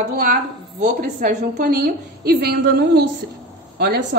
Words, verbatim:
do lado, vou precisar de um paninho e venho dando um lustre. Olha só,